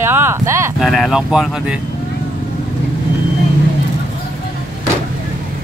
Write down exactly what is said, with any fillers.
อ่ะแม่ไหนๆลองป้อนเขาดิ